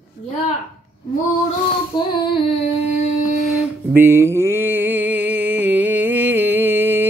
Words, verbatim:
यअमुरुकुम बिही